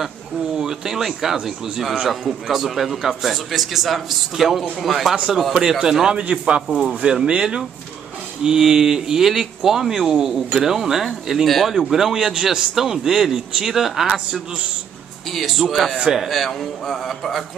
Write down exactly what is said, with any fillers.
Eu tenho lá em casa, inclusive, ah, o jacu, por causa do pé do café. Preciso pesquisar, preciso estudar que é um, um pouco mais. Um pássaro preto enorme de papo vermelho e, e ele come o, o grão, né? Ele engole é. o grão e a digestão dele tira ácidos Isso, do café. É, é um, a, a,